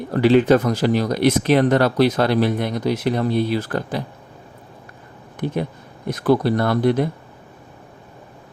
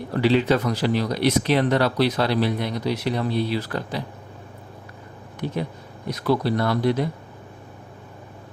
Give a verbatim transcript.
Delete का function नहीं होगा, इसके अंदर आपको ये सारे मिल जाएंगे, तो इसीलिए हम ये यूज़ करते हैं। ठीक है, इसको कोई नाम दे दें,